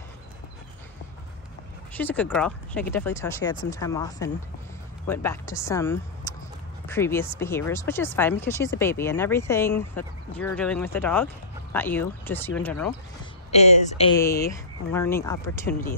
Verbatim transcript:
she's a good girl. I could definitely tell she had some time off and went back to some previous behaviors, which is fine because she's a baby, and everything that you're doing with the dog, not you, just you in general, is a learning opportunity.